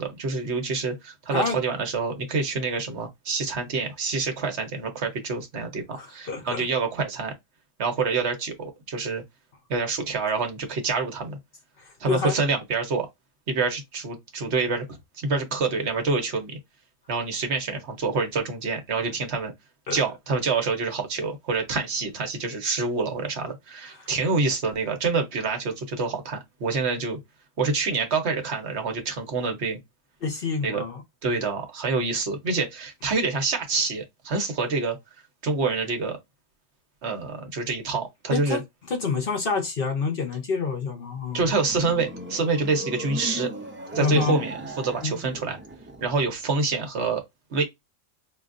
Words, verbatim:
的，就是尤其是它到超级晚的时候，你可以去那个什么西餐店、西式快餐店，什么 Crappy Joe's 那样的地方，然后就要个快餐，然后或者要点酒，就是要点薯条，然后你就可以加入他们，他们会分两边坐，一边是主主队，一边是一边是客队，两边都有球迷，然后你随便选一方坐，或者你坐中间，然后就听他们叫，他们叫的时候就是好球，或者叹息，叹息就是失误了或者啥的，挺有意思的。那个真的比篮球、足球都好看。我现在就我是去年刚开始看的，然后就成功的被那个对的很有意思，并且它有点像下棋，很符合这个中国人的这个呃就是这一套。它就是它它怎么像下棋啊？能简单介绍一下吗？就是它有四分卫，四分卫就类似一个军师，在最后面负责把球分出来，然后有锋线和卫。